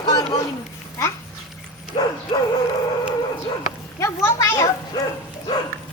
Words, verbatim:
Con buông đi. Hả? Nó buông bay hả?